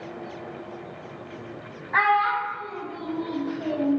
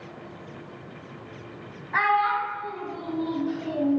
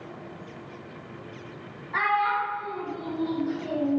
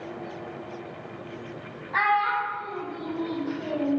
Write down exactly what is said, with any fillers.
I absolutely need to.